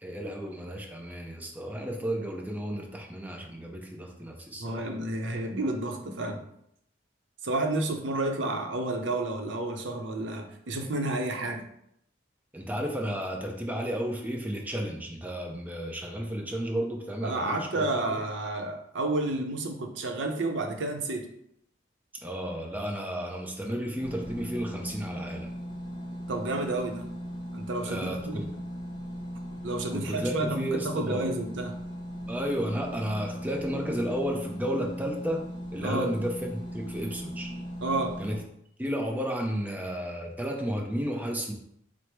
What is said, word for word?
عيال قوي ملهاش امان يا اسطى، عارف فاضل جولتين اهو نرتاح منها عشان جابت لي ضغط نفسي اه يا الصراحه. ابني، هي هتجيب الضغط فعلا. بس الواحد نفسه في مرة يطلع أول جولة ولا أول شهر ولا يشوف منها أي حاجة. انت عارف انا ترتيبي عالي قوي في ايه، في التشالنج. انت ب- شغال في التشالنج برضو، بتعمل العاب قعدت اشتراك وكده؟ آه، أول الموسم كنت شغال فيه وبعد كده نسيته. اه لا، انا انا مستمر فيه وترتيبي فيه الخمسين على العالم. طب جامد أوي ده. أنت لو شديت آه كنت لو شديت كنت حيلك شوية طلعت كان فيه يا ممكن تاخد جوايز اسطى. وبتاع. ايوه، لا انا طلعت المركز الاول في الجوله الثالثه اللي هالاند جاب اه. فيها هاتريك في ابسويتش. اه. كانت التشكيله عباره عن ثلاث مهاجمين وحارس.